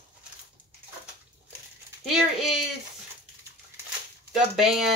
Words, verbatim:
Here is the band.